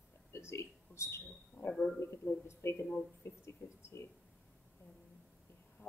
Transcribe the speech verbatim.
That's equals to. However, we could leave this big and over fifty fifty. Um,